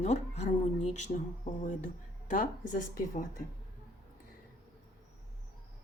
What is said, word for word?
мінор гармонічного виду та заспівати.